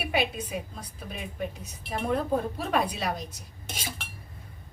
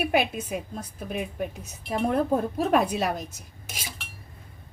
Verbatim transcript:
Patties आहेत, मस्त bread patties, त्यामुळं भरपूर भाजी लावायची.